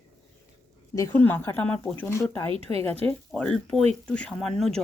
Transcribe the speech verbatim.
দেখুন মাখাটা আমার প্রচণ্ড টাইট হয়ে গেছে, অল্প একটু সামান্য জল